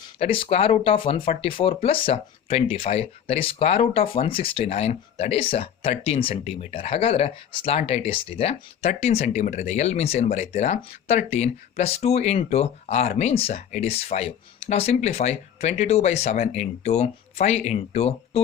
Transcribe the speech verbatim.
that is square root of one forty-four plus twenty-five, that is square root of one sixty-nine, that is thirteen centimeter. ಹಾಗಾದರೆ slant height ಎಷ್ಟಿದೆ? thirteen centimeter ಇದೆ. L means ಏನು ಬರೀತೀರಾ? thirteen plus two into R means it is five. Now simplify twenty-two by seven into five into two